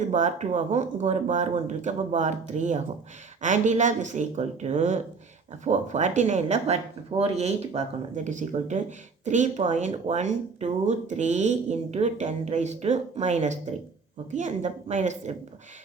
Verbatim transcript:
இது பார் டூ ஆகும், இங்கே ஒரு பார் ஒன்று இருக்குது, அப்போ பார் த்ரீ ஆகும். ஆன்டிலாக் இஸ் ஈக்குவல் டு ஃபோ ஃபார்ட்டி நைனில் ஃபட் ஃபோர் எயிட் பார்க்கணும். That is equal to three point one two three into ten rice to minus three. Okay, அந்த மைனஸ்